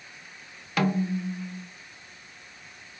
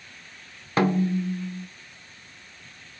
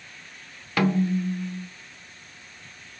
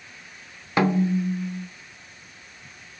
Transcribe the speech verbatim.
(no speech)